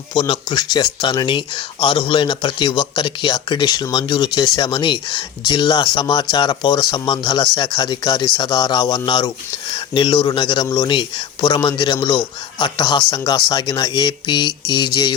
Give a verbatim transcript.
పూర్ణ కృషి చేస్తానని, అర్హులైన ప్రతి ఒక్కరికి అక్రిడిటేషన్ మంజూరు చేశామని జిల్లా సమాచార పౌర సంబంధాల శాఖ అధికారి సదారావు అన్నారు. నెల్లూరు నగరంలోని పురమందిరంలో అట్టహాసంగా సాగిన ఏపీ ఈజేయు